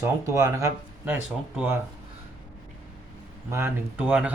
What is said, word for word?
สองตัวนะครับได้สองตัวมาหนึ่งตัวนะครับ